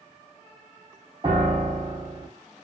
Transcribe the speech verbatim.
(no speech)